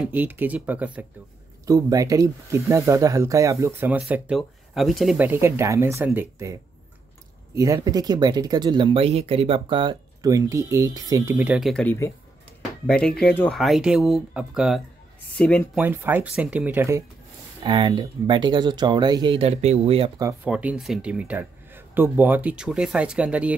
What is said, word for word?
Eight के जी पकड़ सकते हो। तो बैटरी कितना ज़्यादा हल्का है आप लोग समझ सकते हो। अभी चलिए बैटरी का डायमेंशन देखते हैं। इधर पे देखिए बैटरी का जो लंबाई है करीब आपका अट्ठाईस सेंटीमीटर के करीब है। बैटरी का जो हाइट है वो आपका सात पॉइंट पाँच सेंटीमीटर है एंड बैटरी का जो चौड़ाई है इधर पे वो है आपका चौदह सेंटीमीटर। तो बहुत ही छोटे साइज के अंदर ये